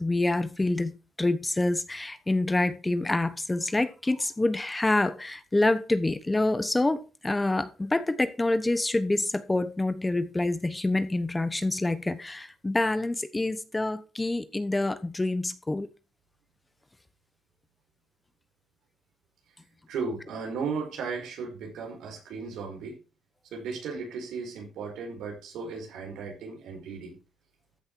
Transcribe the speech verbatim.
V R field trips, interactive apps like kids would have loved to be. Lo- So, uh, but the technologies should be support, not to replace the human interactions. Like uh, balance is the key in the dream school. True, uh, no child should become a screen zombie. So, digital literacy is important, but so is handwriting and reading.